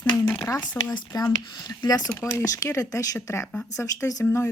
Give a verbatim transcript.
і накрасилась прям для сухої шкіри те, що треба. Завжди зі мною